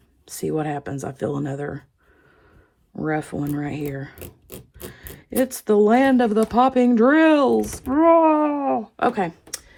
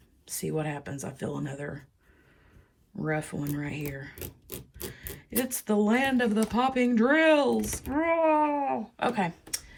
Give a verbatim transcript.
see what happens. I feel another rough one right here. It's the land of the popping drills. Okay.